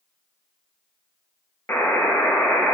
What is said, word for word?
(no speech)